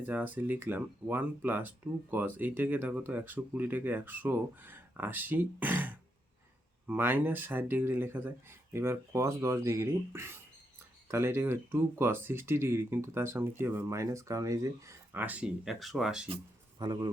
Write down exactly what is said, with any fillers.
যা আছে লিখলাম ওয়ান প্লাস টু কস, এইটাকে দেখো তো একশো কুড়িটাকে একশো আশি মাইনাস ষাট ডিগ্রি লেখা যায়। এবার কস দশ ডিগ্রি, তাহলে এটা হবে টু কস সিক্সটি ডিগ্রি, কিন্তু তার সামনে কী হবে মাইনাস, কারণ এই যে আশি একশো আশি ভালো করে